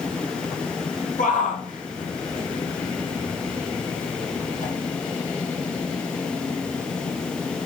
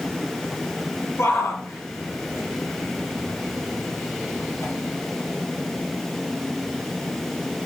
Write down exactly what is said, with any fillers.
Wow.